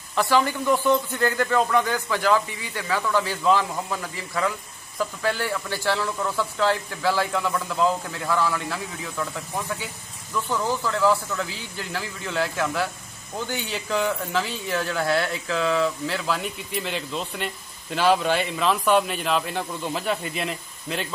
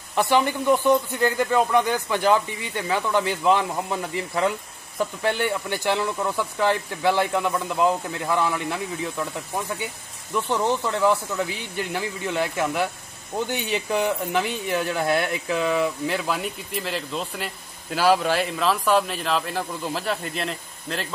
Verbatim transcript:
अस्सलाम वालेकुम दोस्तों, तुसीं देखदे पे हो अपना देश पंजाब टीवी ते मैं तुहाडा मेज़बान मुहम्मद नदीम खरल। सब तो पहले अपने चैनल को करो सब्सक्राइब ते बैल आइकन का बटन दबाओ कि मेरी हर आने वाली नवी वीडियो तुहाडे तक पहुंच सके। दोस्तों रोज़ तुहाडे वास्ते तुहाडा वीर जिहड़ी नवी वीडियो लैके आंदा ओहदी ही एक नवी जिहड़ा है एक मेहरबानी की मेरे एक दोस्त ने जनाब राय इमरान साहब ने जनाब इन्हां कोलों दो मझां खरीदियां ने। मेरे